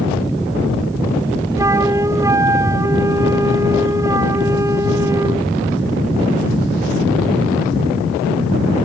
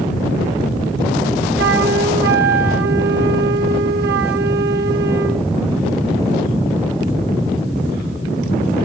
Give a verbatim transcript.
(no speech)